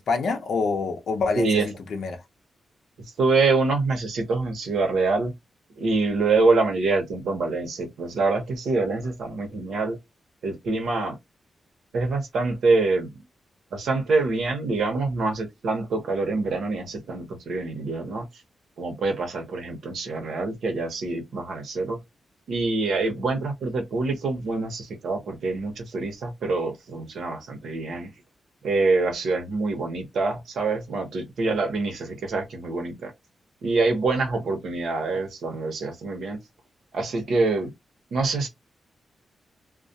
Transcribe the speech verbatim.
España o, o Y Valencia fue es- tu primera? estuve unos mesecitos en Ciudad Real y luego la mayoría del tiempo en Valencia. Y pues la verdad que sí, Valencia está muy genial. El clima es bastante, bastante bien, digamos, no hace tanto calor en verano ni hace tanto frío en invierno, como puede pasar, por ejemplo, en Ciudad Real, que allá sí baja de cero. Y hay buen transporte público, muy masificado porque hay muchos turistas, pero funciona bastante bien. Eh, la ciudad es muy bonita, ¿sabes? Bueno, tú, tú ya la viniste, así que sabes que es muy bonita. Y hay buenas oportunidades, la universidad está muy bien. Así que, no sé,